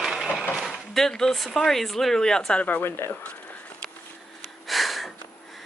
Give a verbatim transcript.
The, the safari is literally outside of our window.